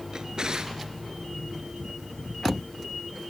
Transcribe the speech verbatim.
(no speech)